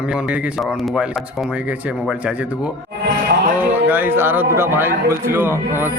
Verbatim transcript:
আমি অন হয়ে গেছি, কারণ মোবাইল চার্জ কম হয়ে গেছে, মোবাইল চার্জে দেবো। তো গাইস আরও দুটো ভাই বলছিল